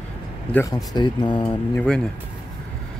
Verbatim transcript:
Дехан стоит на минивене.